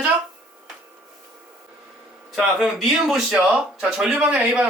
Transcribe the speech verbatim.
자, 그럼 니은 보시죠. 자, 전류방향 A방향